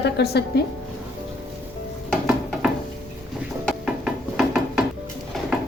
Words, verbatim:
कर सकते हैं।